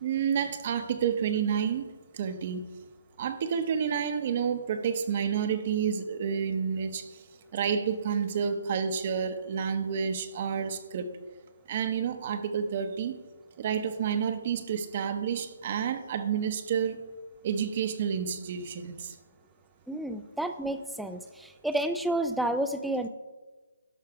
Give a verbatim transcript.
Mm, that's Article twenty-nine thirty. Article twenty-nine, you know, protects minorities in which right to conserve culture, language, or script. And, you know, Article thirty, right of minorities to establish and administer educational institutions. Mm, that makes sense. It ensures diversity and